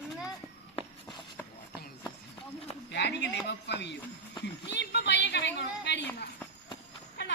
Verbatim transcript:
പേടിക്കണ്ടേ പപ്പ വീഴും. നീ ഇപ്പൊ പയ്യെ കടങ്ങോ പേടിക്കണ്ട.